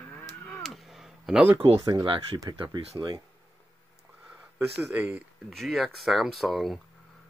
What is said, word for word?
Another cool thing that I actually picked up recently. This is a G X Samsung